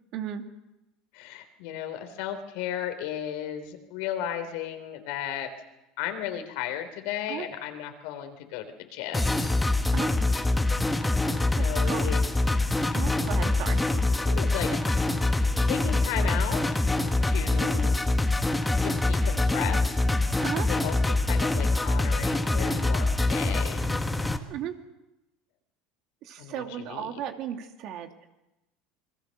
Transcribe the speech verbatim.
Mhm. You know, self care is realizing that I'm really tired today Uh-huh. and I'm not going to go to the gym. So Go ahead, sorry. like taking time out to just decompress Uh-huh. is also kind of like honoring your day Mhm. and So, what with you all need. that being said,